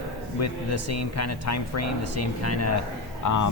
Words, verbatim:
with the same kind of time frame, the same kind of um,